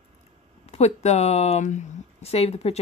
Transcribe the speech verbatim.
put the, um, save the picture